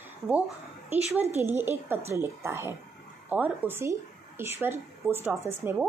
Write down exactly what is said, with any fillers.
वो ईश्वर के लिए एक पत्र लिखता है और उसे ईश्वर पोस्ट ऑफिस में वो